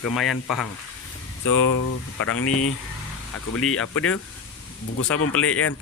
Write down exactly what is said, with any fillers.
Kemayan Pahang. So barang ni aku beli apa dia, bungkusan pun pelik kan.